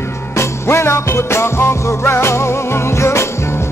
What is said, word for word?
When I put my arms around you,